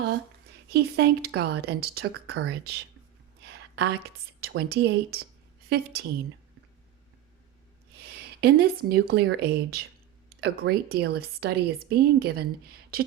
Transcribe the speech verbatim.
He thanked God and took courage. Acts twenty-eight fifteen. In this nuclear age, a great deal of study is being given to